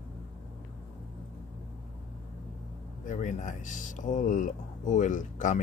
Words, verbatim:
Very nice. All oil coming.